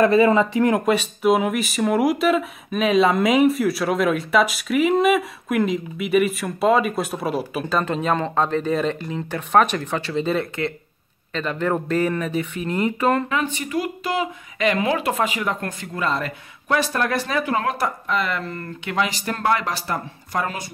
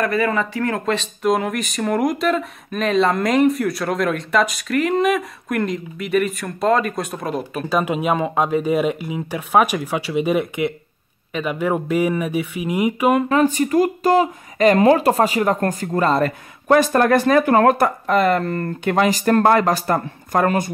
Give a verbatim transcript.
a vedere un attimino questo nuovissimo router nella main feature, ovvero il touchscreen, quindi vi delizio un po' di questo prodotto. Intanto andiamo a vedere l'interfaccia, vi faccio vedere che è davvero ben definito. Innanzitutto è molto facile da configurare. Questa è la guest network, una volta ehm, che va in stand by basta fare uno switch